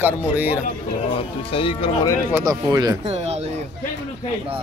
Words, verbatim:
Carmoreira. Pronto, isso aí, Carmoreira pode dar folha.